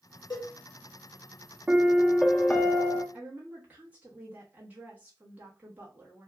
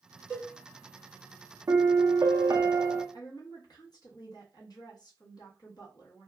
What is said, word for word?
I remembered constantly that address from Doctor Butler when